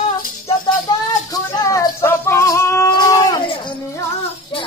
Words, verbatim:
जब देखूं सपन